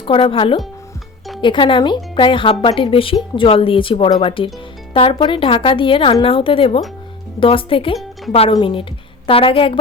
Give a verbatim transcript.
করা ভালো। এখানে আমি প্রায় হাফ বাটির বেশি জল দিয়েছি বড় বাটির। তারপরে ঢাকা দিয়ে রান্না হতে দেব দশ থেকে বারো মিনিট। তার আগে একবার